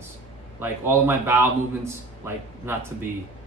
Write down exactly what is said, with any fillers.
Like all of my bowel movements, like not to be